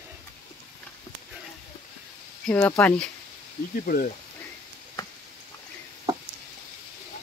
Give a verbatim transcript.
हे बघा पाणी